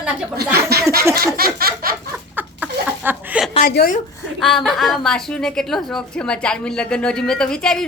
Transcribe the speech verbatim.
આ જોયું આ આ માસીને કેટલો શોખ છે મારા ચારમી લગ્નનો. હજી મેં તો વિચાર્યું